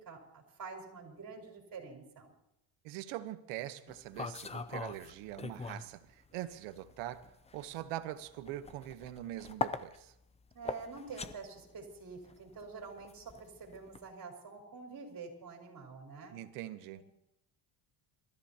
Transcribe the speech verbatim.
faz uma grande diferença. Existe algum teste para saber Box se vou ter off. alergia a Take uma one. raça antes de adotar ou só dá para descobrir convivendo mesmo depois? É, não tem um teste específico, então geralmente só percebemos a reação ao conviver com o animal, né? Entendi.